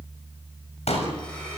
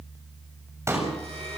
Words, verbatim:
(no speech)